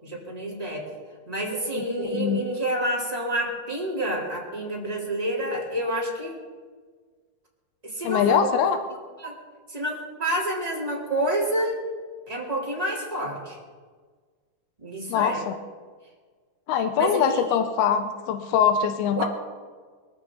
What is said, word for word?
O japonês bebe. Mas assim, em em relação à pinga, a pinga brasileira, eu acho que se É não melhor, for será? se não for quase a mesma coisa, é um pouquinho mais forte. Isso é. Nossa. Ah, então Mas não deve ser aqui, tão, fa- tão forte assim, não, né?